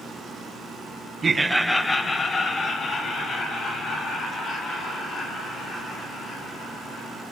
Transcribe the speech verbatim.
(no speech)